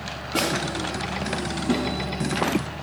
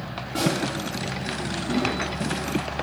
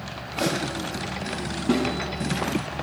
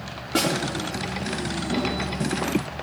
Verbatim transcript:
(no speech)